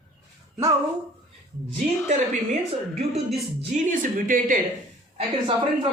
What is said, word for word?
Now, gene therapy means due to this gene is mutated, I can suffering from